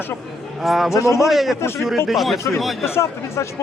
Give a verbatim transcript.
Воно має якусь юридичну силу.